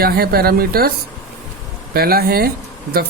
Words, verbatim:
क्या है पैरामीटर्स? पहला है द